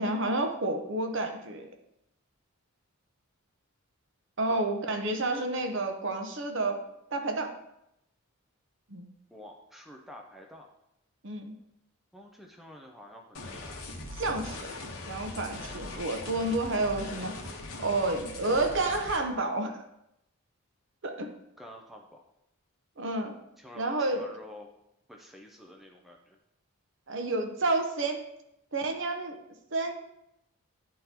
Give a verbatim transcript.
好像火锅感觉。哦，我感觉像是那个广式的大排档。嗯广式大排档。嗯，哦，这听上去好像很那个。像是，然后反吃过。多伦多还有什么？哦，鹅肝汉堡。干汉堡，嗯，听然后上去吃了之后会肥死的那种感觉。呃有造型，三样三